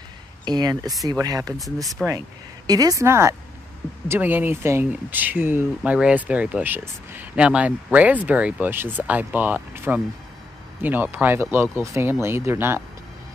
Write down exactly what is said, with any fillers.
and see what happens in the spring. It is not doing anything to my raspberry bushes. Now, my raspberry bushes I bought from, you know, a private local family. They're not